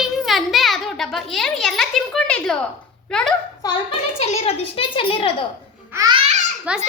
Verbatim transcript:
ಅಂದೆ ಅದು ಡಬ್ಬ ಏನು ಎಲ್ಲ ತಿನ್ಕೊಂಡಿದ್ಲು ನೋಡು ಸ್ವಲ್ಪನೇ ಚೆಲ್ಲಿರೋದು ಇಷ್ಟೇ ಚೆಲ್ಲಿರೋದು